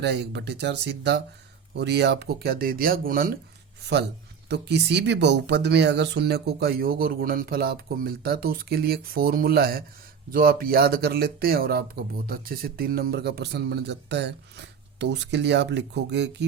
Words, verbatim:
एक बटे चार सीधा, और ये आपको क्या दे दिया, गुणनफल। तो किसी भी बहुपद में अगर शून्यकों का योग और गुणनफल आपको मिलता है तो उसके लिए एक फॉर्मूला है जो आप याद कर लेते हैं और आपका बहुत अच्छे से तीन नंबर का प्रश्न बन जाता है। तो उसके लिए आप लिखोगे कि